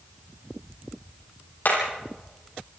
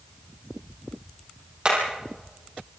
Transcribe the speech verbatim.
(no speech)